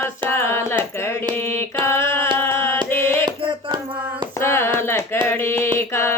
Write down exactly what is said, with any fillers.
साल कड़े का देख तमाशा लकड़े का।